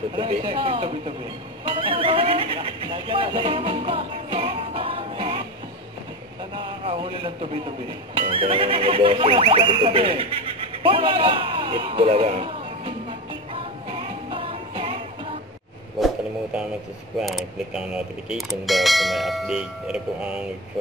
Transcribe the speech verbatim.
Tabi. Tabi, tabi. Saan nakakahuli ng tabi-tabi? Tabi-tabi. Bulaga! It bulaga. Huwag kalimutan mag-subscribe, click ang notification bell para may update. Ito po ang